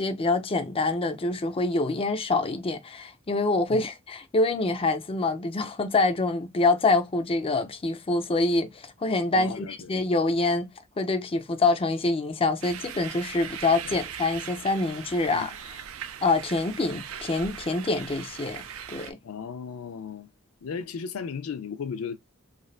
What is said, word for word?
也比较简单的，就是会油烟少一点。因为我会嗯。因为女孩子嘛，比较在重比较在乎这个皮肤，所以会很担心那哦。些油烟会对皮肤造成一些影响，所以基本就是比较简餐，一些三明治啊，呃，甜饼甜甜点这些，对。哦，诶，其实三明治你会不会觉得